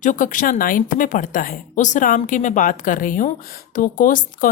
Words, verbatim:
जो कक्षा नाइन्थ में पढ़ता है, उस राम की मैं बात कर रही हूँ। तो वो कौन